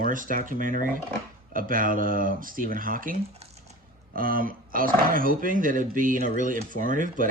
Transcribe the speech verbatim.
Morris documentary about uh, Stephen Hawking. Um, I was kind of hoping that it'd be, you know, really informative, but